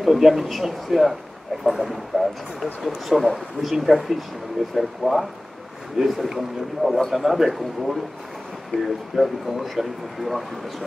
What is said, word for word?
Di amicizia è fondamentale. Sono lusingatissimo di essere qua, di essere con il mio amico Watanabe e con voi, che spero di conoscere in futuro anche personalmente.